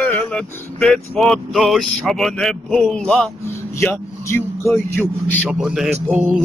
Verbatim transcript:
Битва, щоб не була, я дівкою, щоб не була.